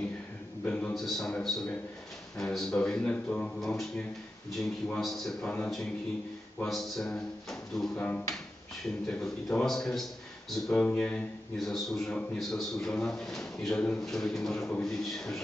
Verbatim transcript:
będące same w sobie zbawienne, to wyłącznie dzięki łasce Pana, dzięki łasce Ducha Świętego. I ta łaska jest zupełnie niezasłużona i żaden człowiek nie może powiedzieć, że